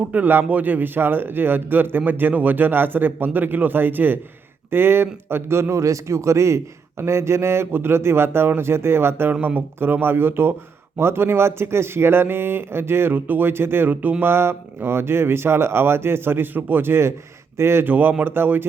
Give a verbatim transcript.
ફૂટ લાંબો જે વિશાળ જે અજગર તેમજ જેનું વજન આશરે પંદર કિલો થાય છે તે અજગરનું રેસ્ક્યુ કરી અને જેને કુદરતી વાતાવરણ છે તે વાતાવરણમાં મુક્ત કરવામાં આવ્યો હતો. મહત્ત્વની વાત છે કે શિયાળાની જે ઋતુ હોય છે તે ઋતુમાં જે વિશાળ આવા જે સરીસૃપો છે તે જોવા મળતા હોય છે.